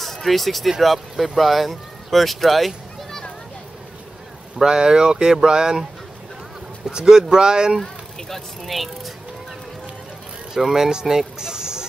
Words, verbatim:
three sixty drop by Brian. First try. Brian, are you okay, Brian? It's good, Brian. He got snaked. So many snakes.